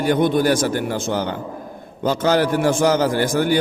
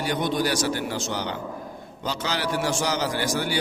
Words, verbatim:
اليهود وليست النصارى، وقالت النصارى ليست اليهود